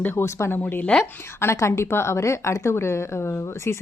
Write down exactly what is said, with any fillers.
வந்து ஹோஸ்ட் பண்ண முடியல. ஆனால் கண்டிப்பாக அவர் அடுத்த ஒரு சீசன்